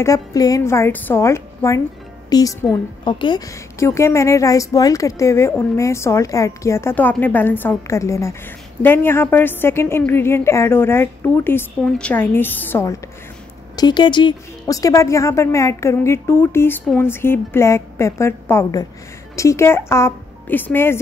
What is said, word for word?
Plain white salt one teaspoon, okay, क्योंकि मैंने rice boil करते हुए उनमें सॉल्ट ऐड किया था, तो आपने बैलेंस आउट कर लेना है। देन यहाँ पर सेकंड इंग्रेडिएंट ऐड हो रहा है टू टीस्पून चाइनीज सॉल्ट, ठीक है जी। उसके बाद यहाँ पर मैं ऐड करूँगी टू टीस्पून ही ब्लैक पेपर पाउडर, ठीक है। आप इसमें